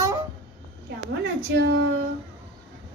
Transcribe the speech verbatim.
কেমন আছো?